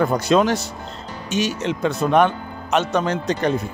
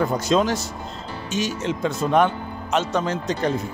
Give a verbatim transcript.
refacciones y el personal altamente calificado.